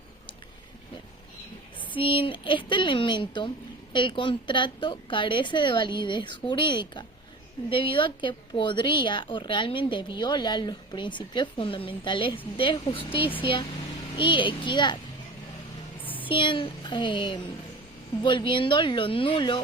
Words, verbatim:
Sin este elemento, el contrato carece de validez jurídica, debido a que podría o realmente viola los principios fundamentales de justicia y equidad, sin, eh, volviéndolo nulo